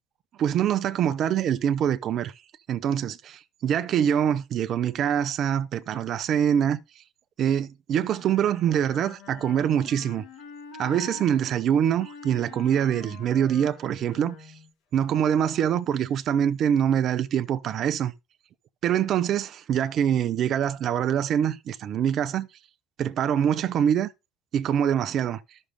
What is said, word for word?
pues no nos da como tal el tiempo de comer. Entonces, ya que yo llego a mi casa, preparo la cena, eh, yo acostumbro de verdad a comer muchísimo. A veces en el desayuno y en la comida del mediodía, por ejemplo, no como demasiado porque justamente no me da el tiempo para eso. Pero entonces, ya que llega la, la hora de la cena y estando en mi casa, preparo mucha comida y como demasiado.